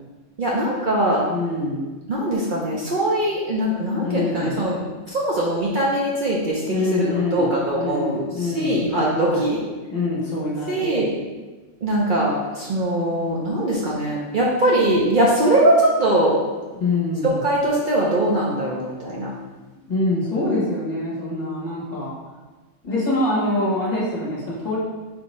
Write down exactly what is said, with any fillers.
いや、なんか、うん、なんですかね、そういう、なんか、なんていうのかね、その、そもそも見た目について指摘するのどうかと思うし、まあ、ドキうん、そう思います。し、なんか、その、なんですかね、やっぱり、いや、それはちょっと、うん。紹介としてはどうなんだろうみたいな。うん、そうですよね。そんな、なんか。で、その、あの、あれですよね、その、と